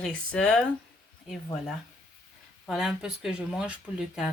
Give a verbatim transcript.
graisseur. Et voilà. Voilà un peu ce que je mange pour le carré.